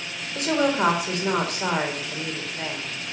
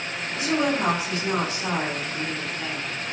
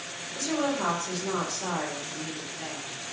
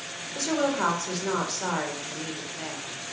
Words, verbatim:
Mister Wilcox was not sorry with the leave of pay.